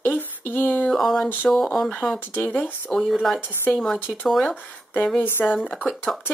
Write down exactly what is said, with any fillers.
If you are unsure on how to do this, or you would like to see my tutorial, there is um, a quick top tip